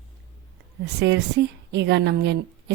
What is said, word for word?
ಸೇರಿಸಿ ಈಗ ನಮಗೆ